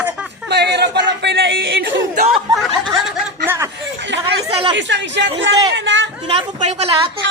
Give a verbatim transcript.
Mahirap palang pinaiinom to. Naka, nakaisa lang. Isang shot lang yan ha. Tinapon pa yung kalahati.